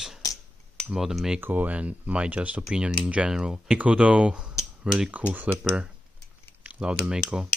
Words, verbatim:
about the Mako and my just opinion in general. Mako though, really cool flipper. Love the Mako.